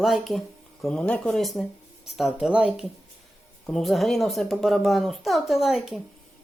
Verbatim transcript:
Лайки, кому не корисне, ставте лайки. Кому взагалі на все по барабану, ставте лайки.